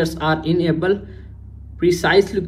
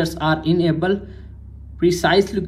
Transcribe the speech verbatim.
are enable precisely